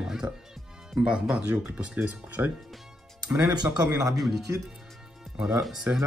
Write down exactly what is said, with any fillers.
معناتها من بعد من بعد جاوك البوست لايس وكل شيء. من هنا باش نبقاو نلعبيو ليكيد. فوالا ساهله.